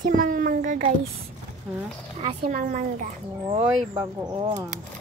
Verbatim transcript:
Si Mang Mangga guys. Hmm? Ah, si Mang Mangga. Hoy, bagoong.